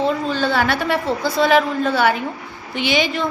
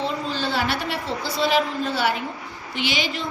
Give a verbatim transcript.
और रूल लगाना, तो मैं फोकस वाला रूल लगा रही हूँ। तो ये जो